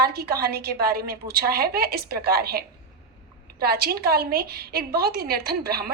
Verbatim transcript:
की कहानी के बारे में पूछा है वह इस प्रकार है। प्राचीन काल में एक बहुत ही निर्धन ब्राह्मण